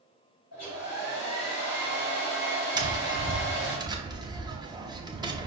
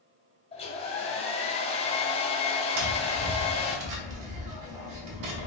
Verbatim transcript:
(no speech)